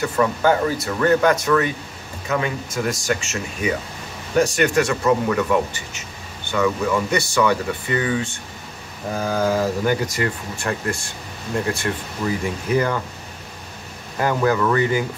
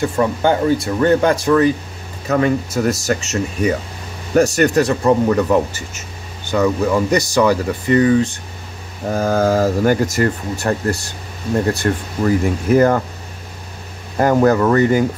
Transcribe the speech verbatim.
to front battery to rear battery coming to this section here. Let's see if there's a problem with the voltage. So we're on this side of the fuse, uh, the negative, we'll take this negative reading here, and we have a reading